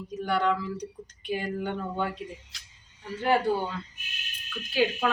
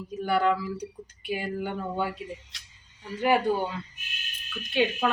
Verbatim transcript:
ಇಲ್ಲ ಆರಾಮಿಲ್ದು ಕುತ್ತಿಗೆ ಎಲ್ಲ ನೋವಾಗಿದೆ. ಅಂದರೆ ಅದು ಕುತ್ತಿಗೆ ಇಟ್ಕೊಳ